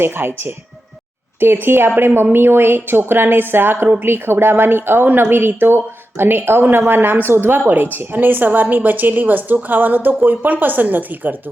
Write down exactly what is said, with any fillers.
ખાય છે। તેથી આપણે મમ્મીઓએ છોકરાને શાક રોટલી ખવડાવવાની અવનવી રીતો અને અવનવા નામ શોધવા પડે છે। અને સવારની બચેલી વસ્તુ ખાવાનું તો કોઈ પણ પસંદ નથી કરતું।